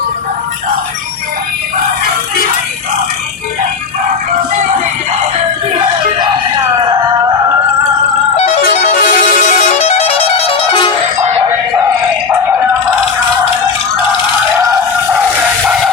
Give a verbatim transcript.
(no speech)